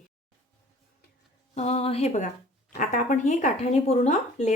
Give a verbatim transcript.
हे बघा, आता आपण हे काठाने पूर्ण लेस